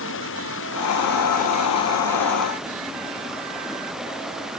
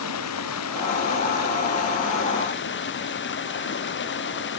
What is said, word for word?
(no speech)